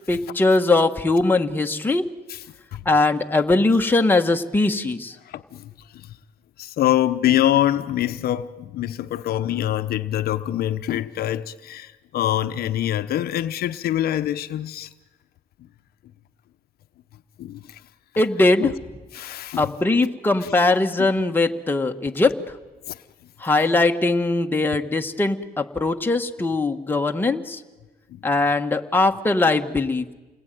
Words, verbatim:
Pictures of human history and evolution as a species. So beyond Mesop- Mesopotamia, did the documentary touch on any other ancient civilizations? It did a brief comparison with uh, Egypt, highlighting their distant approaches to governance and afterlife belief.